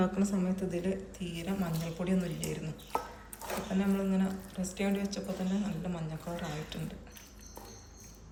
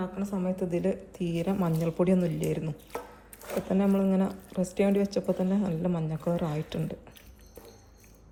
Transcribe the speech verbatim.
ആക്കുന്ന സമയത്ത് ഇതിൽ തീരെ മഞ്ഞൾപ്പൊടിയൊന്നും ഇല്ലായിരുന്നു. അപ്പോൾ തന്നെ നമ്മളിങ്ങനെ റെസ്റ്റ് ചെയ്യാൻ വേണ്ടി വെച്ചപ്പോൾ തന്നെ നല്ല മഞ്ഞ കളറായിട്ടുണ്ട്.